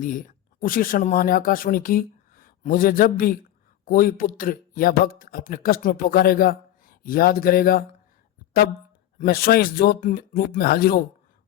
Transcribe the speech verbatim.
दिए। उसी क्षण माँ ने आकाशवाणी की, मुझे जब भी कोई पुत्र या भक्त अपने कष्ट में पुकारेगा, याद करेगा, तब मैं स्वयं इस ज्योत रूप में हाजिर हो